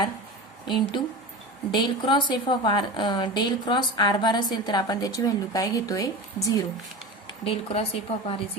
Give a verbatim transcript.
Into del cross F of R, del cross R बार असेल तर आपण त्याची व्हॅल्यू काय घेतोय zero. Del cross F of R is